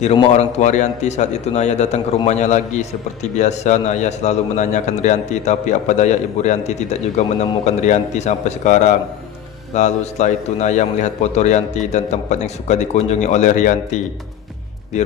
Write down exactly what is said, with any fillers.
Di rumah orang tua Rianti saat itu Naya datang ke rumahnya lagi. Seperti biasa Naya selalu menanyakan Rianti, tapi apa daya ibu Rianti tidak juga menemukan Rianti sampai sekarang. Lalu setelah itu Naya melihat foto Rianti dan tempat yang suka dikunjungi oleh Rianti.